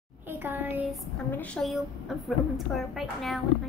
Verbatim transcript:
Hey guys, I'm gonna show you a room tour right now with my